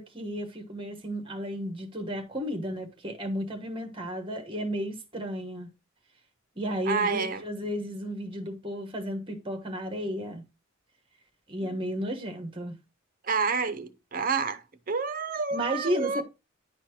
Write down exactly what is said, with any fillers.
que eu fico meio assim, além de tudo, é a comida, né? Porque é muito apimentada e é meio estranha. E aí eu Ah, vejo, é. às vezes, um vídeo do povo fazendo pipoca na areia e é meio nojento. Ai, ah, Imagina, você